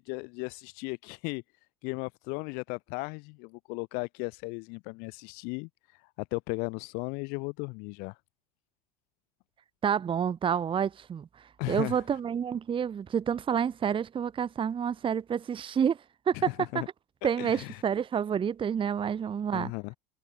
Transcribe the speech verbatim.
de, de assistir aqui Game of Thrones, já tá tarde. Eu vou colocar aqui a sériezinha pra me assistir até eu pegar no sono e já vou dormir já. Tá bom, tá ótimo. Eu vou também aqui, de tanto falar em séries, que eu vou caçar uma série pra assistir. Tem minhas séries favoritas, né? Mas vamos lá. Aham.